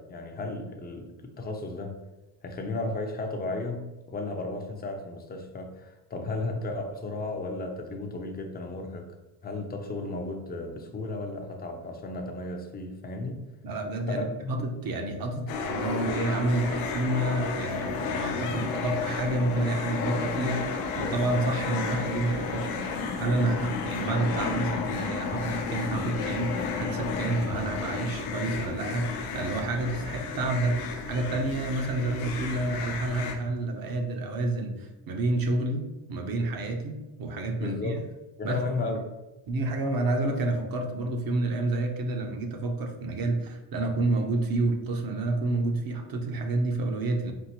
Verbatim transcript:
يعني هل التخصص ده هيخليني أعرف أعيش حياة طبيعية ولا هبقى أربعة وعشرين ساعة في المستشفى؟ طب هل هترقى بسرعة ولا تدريبه طويل جدا ومرهق؟ هل طب شغل موجود بسهولة ولا هتعب عشان أتميز فيه؟ فاهمني؟ لا بجد يعني حاطط يعني حاطط اللي هو ايه عامل تقسيمه يعني مثلا اكتر حاجه ممكن احنا نفكر فيها. وطبعا صح ان الحته دي ما تبقاش انا يعني بعد ما اتعب مثلا هاخد كام هاخد كام هكسب كام فانا معيش كويس ولا لا. لا لو حاجه تستحق التعب ده. حاجه تانيه مثلا زي ما انت بتقول هل هل هل ابقى قادر اوازن ما بين شغلي وما بين حياتي وحاجات من دي. بالظبط، دي حاجة بس مهمة أوي. دي حاجة مهمة. أنا عايز أقول لك أنا فكرت برضو في يوم من الأيام زيك كده لما جيت أفكر في المجال اللي أنا أكون موجود فيه والقسم اللي أنا أكون موجود فيه حطيت الحاجات دي في أولوياتي.